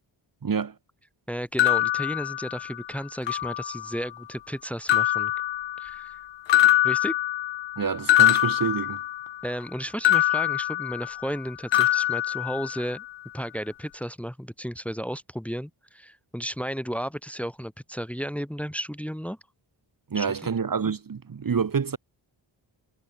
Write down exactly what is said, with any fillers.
Ja. Äh, genau, und Italiener sind ja dafür bekannt, sage ich mal, dass sie sehr gute Pizzas machen. Richtig? Ja, das kann ich bestätigen. Ähm, und ich wollte dich mal fragen, ich wollte mit meiner Freundin tatsächlich mal zu Hause ein paar geile Pizzas machen, beziehungsweise ausprobieren. Und ich meine, du arbeitest ja auch in einer Pizzeria neben deinem Studium noch. Ja, ich Stimmt. kann dir, also ich, über Pizza